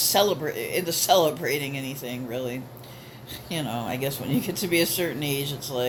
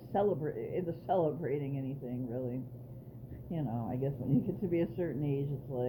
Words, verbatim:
celebrate into celebrating anything, really. You know, I guess when you get to be a certain age, it's like